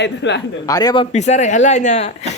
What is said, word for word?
Ito lang. Ari bang pisara hala niya.